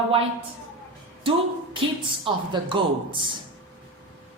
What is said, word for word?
white, two kits of the goats.